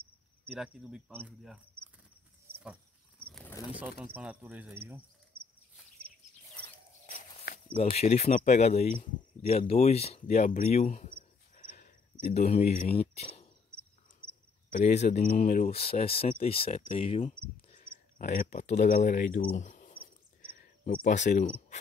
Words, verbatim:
tirar aqui do bico para não judiar. Ó, olhando, soltando para a natureza aí, viu? Galo Xerife na pegada aí, dia dois de abril de dois mil e vinte. Presa de número sessenta e sete aí, viu? Aí é para toda a galera aí do meu parceiro